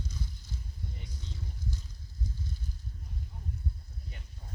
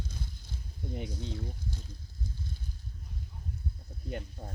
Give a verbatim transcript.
ตัวใหญ่ก็มีอยู่ตะเพียนก่อน